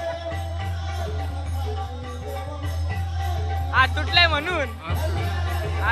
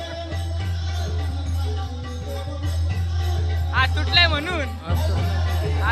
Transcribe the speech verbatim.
आज तुटलाय म्हणून